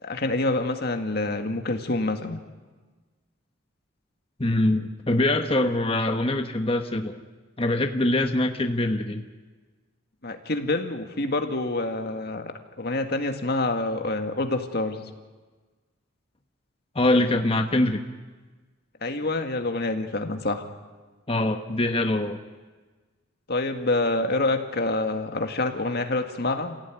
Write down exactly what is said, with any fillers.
اغاني قديمه بقى مثلا ل- لام كلثوم مثلا. امم طب ايه اكتر اغنيه بتحبها لصيدا؟ انا بحب اللي هي اسمها كيل بيل دي. مع كيل بيل، وفي برضو آه، اغنيه تانية اسمها اول ذا ستارز. اه اللي كانت مع كندريك. ايوه هي الاغنيه دي فعلا صح. اه دي حلوه. طيب آه، ايه رايك آه، ارشح لك اغنيه حلوه تسمعها؟